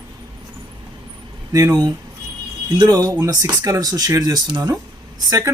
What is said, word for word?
నేను ఇందులో ఉన్న సిక్స్ కలర్స్ షేర్ చేస్తున్నాను. సెకండ్